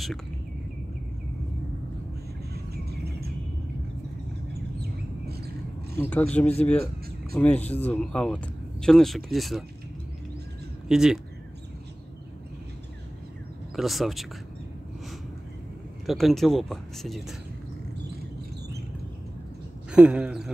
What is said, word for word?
Szyk. Ну как же без тебя уменьшить зум? А вот. Чернышек, иди сюда. Иди. Красавчик. Как антилопа сидит.